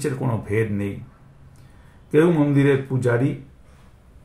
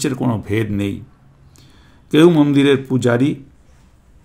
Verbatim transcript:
কোনো ভেদ নেই। কেউ মন্দিরের পূজারী,